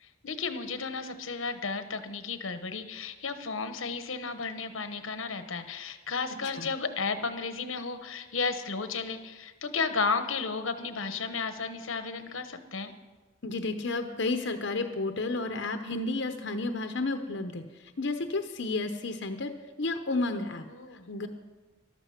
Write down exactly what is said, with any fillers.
देखिए, मुझे तो ना सबसे ज़्यादा डर तकनीकी गड़बड़ी या फॉर्म सही से ना भरने पाने का ना रहता है, खासकर अच्छा। जब ऐप अंग्रेजी में हो या स्लो चले। तो क्या गांव के लोग अपनी भाषा में आसानी से आवेदन कर सकते हैं? जी देखिए, अब कई सरकारी पोर्टल और ऐप हिंदी या स्थानीय भाषा में उपलब्ध है, जैसे कि सी एस सी सेंटर या उमंग ऐप। ओह, ग-